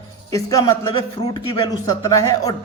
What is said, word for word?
इसका मतलब है फ्रूट की वैल्यू सत्रह है और